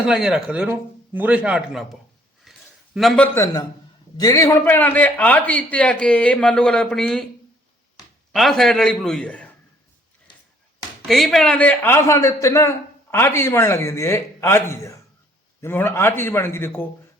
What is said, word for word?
ਲਾਈਆਂ ਰੱਖ ਦਿਓ, ਇਹਨੂੰ ਮੂਹਰੇ ਛਾਂਟ ਨਾ ਪਾਓ। ਨੰਬਰ ਤਿੰਨ, ਜਿਹੜੀ ਹੁਣ ਭੈਣਾਂ ਦੇ ਆਹ ਚੀਜ਼ 'ਤੇ ਆ ਕੇ ਇਹ ਮੰਨ ਲਓ ਗੱਲ ਆਪਣੀ ਆਹ ਸਾਈਡ ਵਾਲੀ ਪਲੋਈ ਹੈ, ਕਈ ਭੈਣਾਂ ਦੇ ਆਹ ਥਾਂ ਦੇ ਉੱਤੇ ਨਾ ਆਹ ਚੀਜ਼ ਬਣਨ ਲੱਗ ਜਾਂਦੀ ਹੈ। ਆਹ ਚੀਜ਼ ਆ ਜਿਵੇਂ ਹੁਣ ਆਹ ਚੀਜ਼ ਬਣ ਗਈ, ਦੇਖੋ